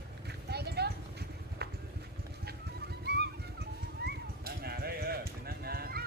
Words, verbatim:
นั่งหนาได้เออนั่งหนา